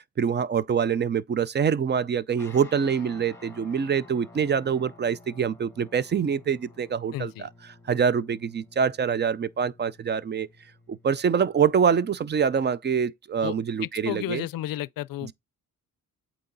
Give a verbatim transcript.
फिर वहाँ ऑटो वाले ने हमें पूरा शहर घुमा दिया, कहीं होटल नहीं मिल रहे थे, जो मिल रहे थे वो इतने ज़्यादा ओवर प्राइस थे कि हम पे उतने पैसे ही नहीं थे जितने का होटल जी। था। एक हज़ार रुपए की चीज़ चार चार हज़ार में, पाँच पाँच हज़ार में, ऊपर से मतलब ऑटो वाले तो सबसे ज़्यादा वहाँ के अ, तो मुझे लुटेरे टेक्सों की लगे। वज़ह से मुझे लगता है तो वो